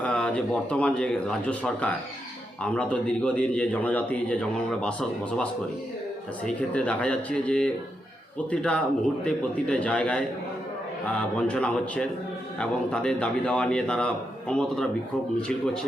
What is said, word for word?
যে বর্তমান যে রাজ্য সরকার, আমরা তো দীর্ঘদিন যে জনজাতি যে জঙ্গলে বসবাস করি, তা সেই ক্ষেত্রে দেখা যাচ্ছে যে প্রতিটা মুহূর্তে প্রতিটা জায়গায় বঞ্চনা হচ্ছে এবং তাদের দাবি দাওয়া নিয়ে তারা ক্রমত তারা বিক্ষোভ মিছিল করছে।